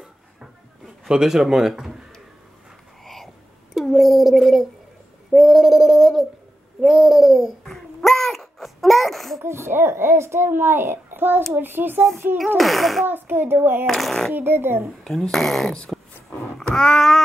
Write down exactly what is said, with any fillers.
خذ اشرب مويه. Because uh, Esther, my password, she said she took the passcode away and she didn't. Can you see this?